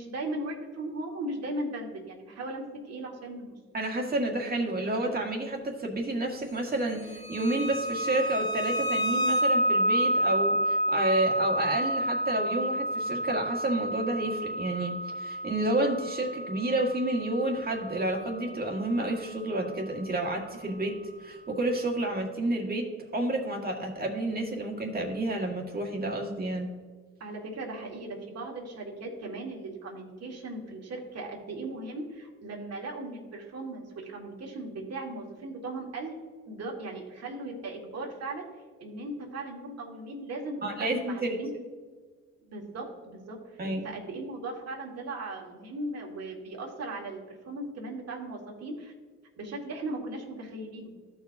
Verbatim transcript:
دايما work from home ومش دايما بنزل، يعني بحاول امسك ايه العصايه من النص. انا حاسه ان ده حلو، اللي هو تعملي حتى تثبتي لنفسك مثلا يومين بس في الشركه او ثلاثه تانيين مثلا في البيت، او او اقل حتى لو يوم واحد في الشركه. لا حاسه الموضوع ده هيفرق، يعني ان لو انت الشركه كبيره وفي مليون حد، العلاقات دي بتبقى مهمه قوي في الشغل. بعد كده انت لو قعدتي في البيت وكل الشغل عملتيه من البيت، عمرك ما هتقابلي الناس اللي ممكن تقابليها لما تروحي. ده قصدي يعني. على فكرة ده حقيقي، ده في بعض الشركات كمان اللي الكوميونيكيشن في الشركة قد ايه مهم، لما لقوا ان البرفورمانس والكوميونيكيشن بتاع الموظفين بتوعهم قل، ده يعني خلوا يبقى اجبار فعلا ان انت فعلا يوم او يومين لازم اه تتقابل لازم مع التيم. تنزل. بالظبط بالظبط. ايوه فقد ايه الموضوع فعلا طلع مهم وبيأثر على البرفورمانس كمان بتاع الموظفين بشكل احنا ما كناش متخيلينه.